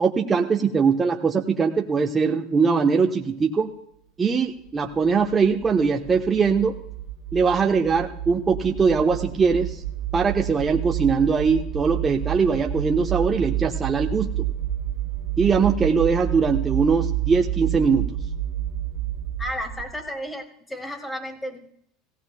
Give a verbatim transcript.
o picante. Si te gustan las cosas picantes, puede ser un habanero chiquitico y la pones a freír. Cuando ya esté friendo, le vas a agregar un poquito de agua si quieres, para que se vayan cocinando ahí todos los vegetales y vaya cogiendo sabor, y le echas sal al gusto. Y digamos que ahí lo dejas durante unos diez a quince minutos. Ah, la salsa se deja, se deja solamente